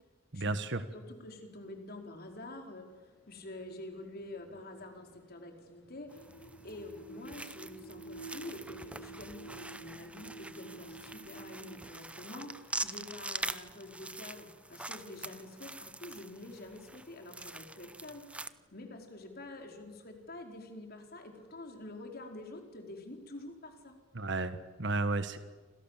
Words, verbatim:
Bien sûr. Surtout que je suis tombée dedans par hasard, heu, je j'ai évolué, heu, par hasard dans ce secteur d'activité et moi, je me sens compris et que je gagne ma vie et je gagne ma vie super bien correctement. Déjà un poste de cadre parce que je l'ai jamais souhaité, surtout je ne l'ai jamais souhaité alors que j'aurais pu être cadre, mais parce que j'ai pas je ne souhaite pas être définie par ça et pourtant le regard des autres te définit toujours par ça. Ouais, ouais, ouais, c'est